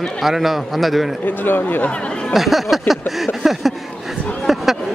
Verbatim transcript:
I don't know, I'm not doing it.